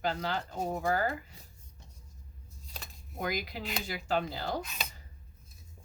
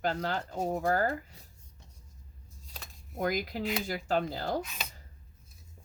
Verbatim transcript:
bend that over, or you can use your thumbnails.